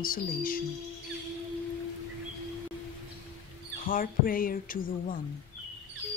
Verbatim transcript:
Isolation. Heart prayer to the One.